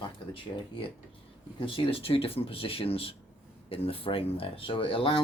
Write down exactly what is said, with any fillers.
back of the chair here. You can see there's two different positions in the frame there, so it allows